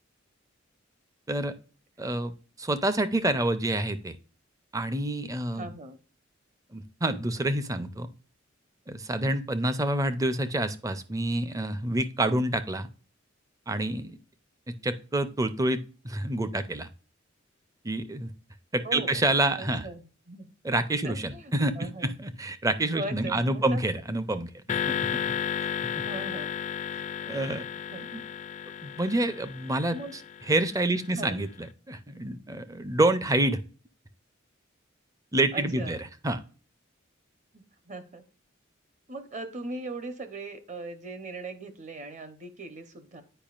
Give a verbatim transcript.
तर अ, स्वतःसाठी करावं जे आहे ते आणि अ, हां, हां. हां, दुसरंही सांगतो. अ, साधारण पन्नासाव्या वाढदिवसाच्या आसपास मी अ, विग काढून टाकला आणि चक्क तुळतुळीत गोटा केला, की टक्कल ओह! कशाला हां, अच्छा. राकेश रोशन. हां, हां. राकेश रोशन नाही, बरं. अनुपम खेर, अनुपम खेर. हां, हां. अ, हं. म्हणजे मला मग हेअर स्टायलिस्टनी हां. सांगितलं, अ, don't hide. Let it be अच्छा. देअर. हां. मग अ, तुम्ही एवढे सगळे अ, जे निर्णय घेतले आणि अगदी केले सुद्धा.